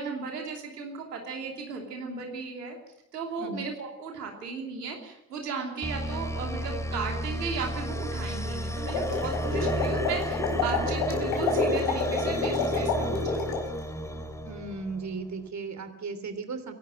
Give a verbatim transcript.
Number है, जैसे कि उनको पता ही है कि घर के नंबर भी ये है, तो वो हुँ, मेरे हुँ। फ़ोन को उठाते ही नहीं है। वो जान के या तो अ, मतलब काट देंगे या फिर वो उठाएँगे ही नहीं। तो मैंने बहुत कोशिश करी और मैं बातचीत में बिल्कुल सीधे तरीके से फ़ेस टू फ़ेस पहुँच जाती हूँ। हुँ, जी, देखिए आपकी स्थिति को सम